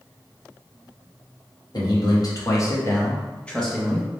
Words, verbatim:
Then he blinked twice at Adele, trustingly.